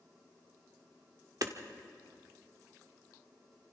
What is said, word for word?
(no speech)